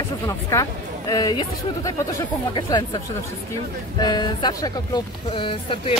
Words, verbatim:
Sezonowska. Jesteśmy tutaj po to, żeby pomagać Lence przede wszystkim. Zawsze jako klub startujemy